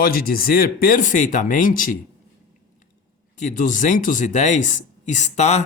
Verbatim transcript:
pode dizer perfeitamente que duzentos e dez está